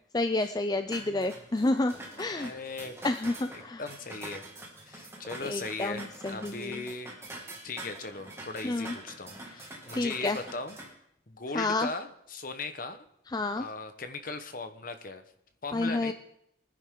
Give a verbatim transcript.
सही है, सही है, जीत गए। अरे एकदम सही है। चलो सही है। एकदम अभी सही। ठीक है, चलो थोड़ा इजी हम्म। पूछता हूँ। मुझे ठीक ये है। बताओ, गोल्ड का, हाँ। सोने का हाँ। केमिकल फॉर्मूला क्या है? हाय फॉर्मूला हाय। नहीं,